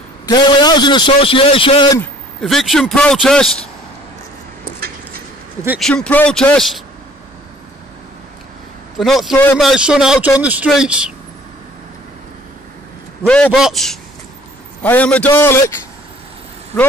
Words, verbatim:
Gateway Housing Association, eviction protest. Eviction protest. For not throwing my son out on the streets. Robots. I am a Dalek.